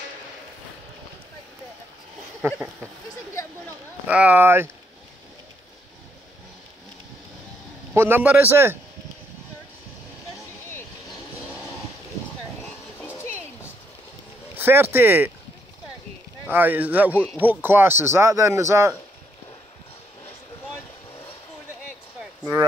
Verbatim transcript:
Hi. What number is it? thirty-eight. Aye, is that what, what class is that then? Is that? It's the one for the experts. Right.